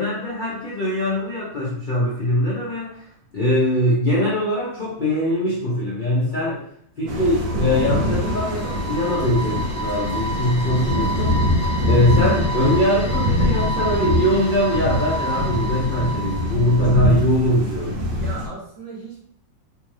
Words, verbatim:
Genelde herkes önyargılı yaklaşmış abi filmlere ve e, genel olarak çok beğenilmiş bu film. Yani sen filmi e, yaptığında sinemada izlemişsin abi. Konuşmuşsun. E, sen önyargılı mısın yoksa böyle iyi olacağım ya zaten abi bu resmen serisi. Bu mutlaka iyi olur diyorum. Ya aslında hiç